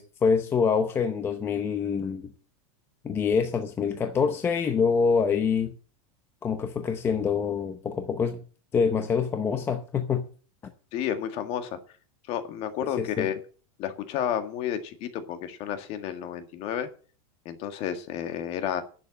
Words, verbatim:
Fue su auge en dos mil diez a dos mil catorce y luego ahí como que fue creciendo poco a poco. Es demasiado famosa. Sí, es muy famosa. Yo me acuerdo Sí, sí. que la escuchaba muy de chiquito porque yo nací en el noventa y nueve, entonces eh, era